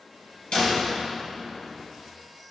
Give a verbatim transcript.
(no speech)